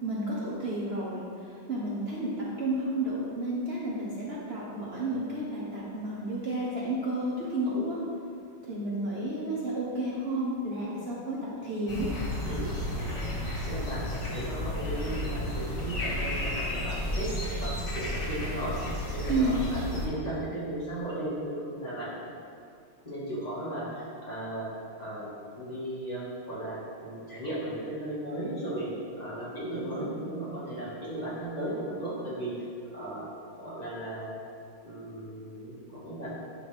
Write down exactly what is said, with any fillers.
Mình có thức thì rồi, mà mình thấy mình tập trung hông được nên chắc là mình sẽ bắt đầu bởi những cái bài tập mà yoga giãn cơ trước khi ngủ á, thì mình nghĩ nó sẽ ô kê hơn là so với tập thiền á. Nếu bạn cảm thấy nó có thể bạn thử đi tập thể dục hoặc là bạn thích tập thể dục trên điện thoại thì cái đó Ừm. bạn cũng nên đặt những cái khung giờ cố định là bạn nên chịu khó mà, à, ờ, đi, ơ, gọi là, ừm, trải nghiệm ở những cái nơi mới rồi, ờ, gặp những người mới. Nhưng mà có thể là những người bạn khác giới thì cũng tốt, bởi vì, ờ, gọi là là, ừm, có nghĩa là